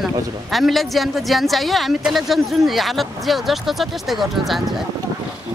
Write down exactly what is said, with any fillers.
हामीलाई ज्यानको ज्यान चाहियो हामी त्यसलाई जुन जुन हालत जस्तो छ त्यस्तै गर्न चाहन्छौँ।